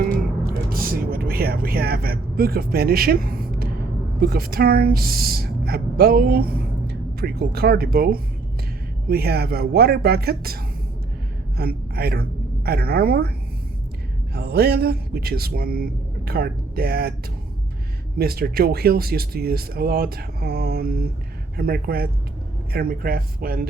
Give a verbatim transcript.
Let's see what we have. We have a Book of Banishing, Book of Thorns, a bow, pretty cool card, the bow. We have a Water Bucket, an Iron, iron Armor, a Lid, which is one card that Mister Joe Hills used to use a lot on Hermitcraft, Hermitcraft when